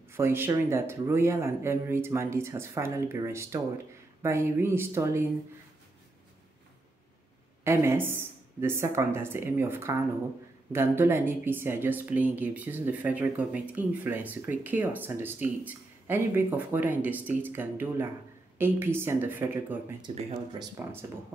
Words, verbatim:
for ensuring that Royal and Emirate mandate has finally been restored by reinstalling M S, the second as the Emir of Kano. Gandola and A P C are just playing games using the federal government influence to create chaos in the state. Any break of order in the state, Gandola, A P C and the federal government to be held responsible.